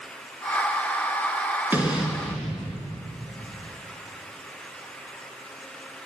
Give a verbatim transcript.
(no speech)